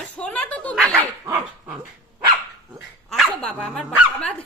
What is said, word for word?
শোনা তো তুমি আসো বাবা, আমার বাবা